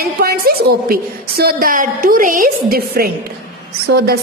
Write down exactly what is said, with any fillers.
endpoints is O P. So the two rays different. So the